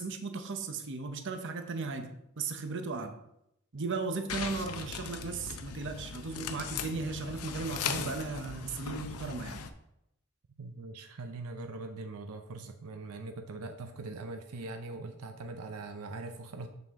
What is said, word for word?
مش متخصص فيه، هو بيشتغل في حاجات تانية عادي بس خبرته اعلى. دي بقى وظيفتي انا، انا برشح لك ناس ما تقلقش هتظبط معاك الدنيا، هي شغاله في مجال العقارات بقالها سنين محترمه يعني. مش خليني اجرب ادي الموضوع فرصة كمان، مع اني كنت بدأت افقد الامل فيه يعني، وقلت اعتمد على معارف وخلاص.